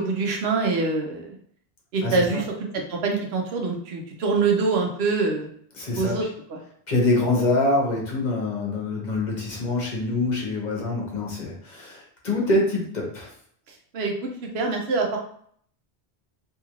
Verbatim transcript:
Au bout du chemin et heu et Ah, tu as c'est vue ça. sur toute cette campagne qui t'entoure, donc tu tu tournes le dos un peu, heu, C'est aux ça, puis autres, quoi. puis il y a des grands arbres et tout dans dans le dans le lotissement chez nous, chez les voisins, donc non, c'est tout est tip top. Bah, écoute, super, merci d'avoir par